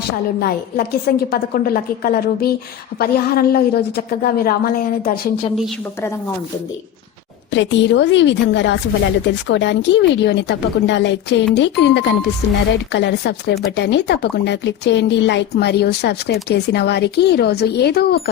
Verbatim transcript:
అవకాశాలు ఉన్నాయి. లక్కీ సంఖ్య పదకొండు, లక్కీ కలర్ రూబీ. పరిహారంలో ఈరోజు చక్కగా మీ రామాలయాన్ని దర్శించండి, శుభప్రదంగా ఉంటుంది. ప్రతిరోజు ఈ విధంగా రాశి ఫలాలు తెలుసుకోవడానికి వీడియోని తప్పకుండా లైక్ చేయండి. క్రింద కనిపిస్తున్న రెడ్ కలర్ సబ్స్క్రైబ్ బటన్ ని తప్పకుండా క్లిక్ చేయండి. లైక్ మరియు సబ్స్క్రైబ్ చేసిన వారికి ఈ రోజు ఏదో ఒక